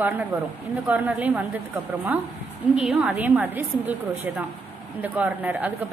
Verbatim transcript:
Corner வரும். இந்த கார்னர்லயும் வந்ததுக்கு அப்புறமா இங்கேயும் அதே மாதிரி சிங்கிள் crochet தான் இந்த கார்னர். அதுக்கப்புறம்